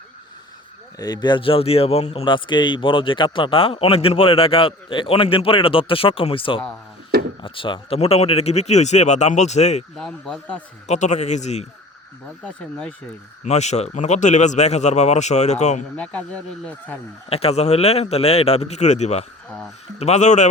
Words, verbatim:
এই বেরজাল দিয়ে, এবং তোমরা আজকে এই বড় যে কাতলাটা অনেকদিন পরে এটা অনেকদিন পরে এটা ধরতে সক্ষম হইছো। আচ্ছা, তো মোটামুটি এটা কি বিক্রি হয়েছে বা দাম বলছে? দাম বলতাছে। কত টাকা কেজি? বলতাছে নয়শো। নয়শো মানে কত হইলে বেচবা? এক হাজার বা বারোশো এরকম? এক হাজার হইলে ছাড়ব। এক হাজার হইলে তাহলে এটা বিক্রি করে দিবা। বাজার